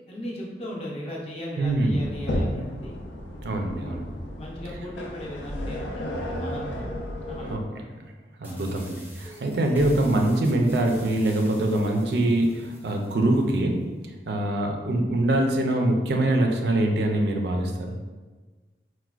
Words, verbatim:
అన్నీ చెప్తూ ఉంటారు. ఇలా చేయాలి, ఇలా హుహు. చేయాలి అనేటువంటిది. అవునండి. అవును. మంచిగా పోటీ పడే విధంగా ఓకే. అద్భుతమండి. అయితే అండి ఒక మంచి మెంటార్‌కి లేకపోతే ఒక మంచి ఆహ్, గురువుకి ఆహ్, ఉం ఉండాల్సిన ముఖ్యమైన లక్షణాలు ఏంటి అని మీరు భావిస్తారు?